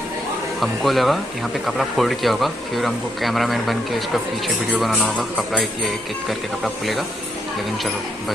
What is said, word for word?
हमको लगा यहाँ पे कपड़ा फोल्ड किया होगा, फिर हमको कैमरामैन बन के इसका पीछे वीडियो बनाना होगा, कपड़ा एक एक एक करके कपड़ा खुलेगा। लेकिन चलो